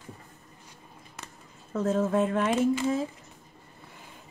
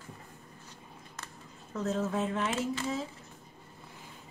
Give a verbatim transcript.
Little Red Riding Hood,